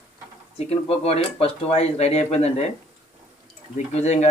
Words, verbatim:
chicken pakodi first voice ready అయిపోయిందండి దిగ్విజయంగా